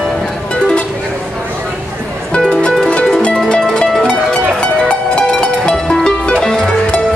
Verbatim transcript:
(no speech)